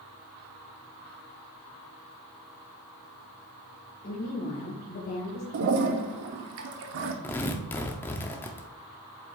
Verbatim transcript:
And meanwhile, the band was